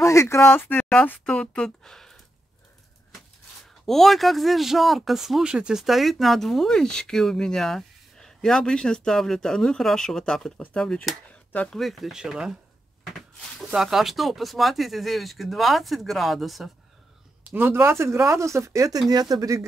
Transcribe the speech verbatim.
Ой, красные растут тут. Ой, как здесь жарко. Слушайте, стоит на двоечке у меня. Я обычно ставлю так. Ну и хорошо, вот так вот поставлю чуть. Так, выключила. Так, а что? Посмотрите, девочки, двадцать градусов. Ну, двадцать градусов это не от абригена.